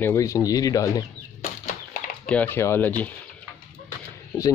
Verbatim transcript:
वही जंजीर ही डाल दें। क्या ख्याल है जी?